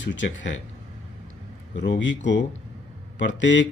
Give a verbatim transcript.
सूचक है। रोगी को प्रत्येक